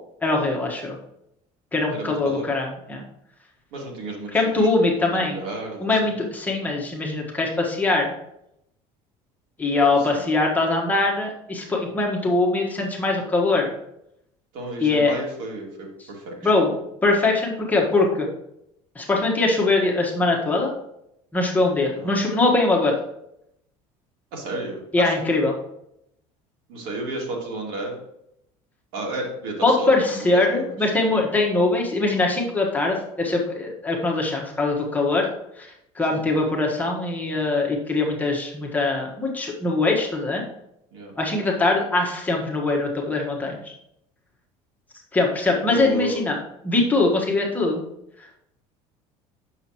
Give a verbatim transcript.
Era horrível, acho eu. Que era um Era muito calor do calor. caralho. Yeah. Mas não tinhas Porque é muitos muito sítios úmido também. para Como é muito. Sim, mas imagina, tu queres passear. E ao passear estás a andar. E, se for... e como é muito úmido, sentes mais o calor. Então isso yeah. foi, foi perfection. Bro, perfection porquê? Porque supostamente ia chover a semana toda. Não choveu um dia. Não, chove... não apanhou uma gota. A sério? E é incrível. Não sei, eu vi as fotos do André. Ah, é, pode parecer, mas tem, tem nuvens. Imagina, às cinco da tarde, deve ser é o que nós achamos, por causa do calor, que há muita evaporação e, uh, e cria muitas, muita, muitos nevoeiros, estás a ver? Yeah. Às cinco da tarde há sempre nevoeiro no topo das montanhas. Sempre, sempre. Mas é de imaginar, vi tudo, consegui ver tudo.